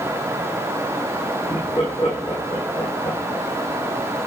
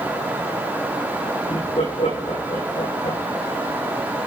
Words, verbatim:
(no speech)